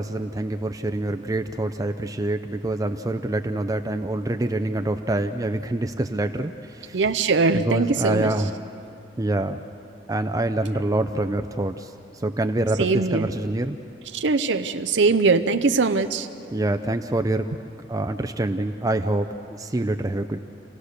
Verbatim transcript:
Thank you for sharing your great thoughts. I appreciate, because I'm sorry to let you know that I'm already running out of time. Yeah, we can discuss later. Yeah, sure. Because Thank you so I, much. Uh, yeah, and I learned a lot from your thoughts. So can we wrap Same up this here. conversation here? Sure, sure, sure. Same here. Thank you so much. Yeah, thanks for your uh, understanding. I hope. See you later. Have a good